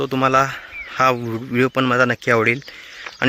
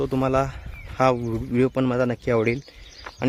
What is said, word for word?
तो तुम्हाला हा व्हिडिओ पण माझा नक्की आवडेल.